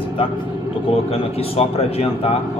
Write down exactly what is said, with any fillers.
tá? Tô colocando aqui só para adiantar